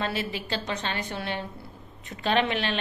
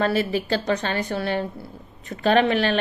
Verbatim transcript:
संबंधित दिक्कत परेशानी से उन्हें छुटकारा मिलने लगा।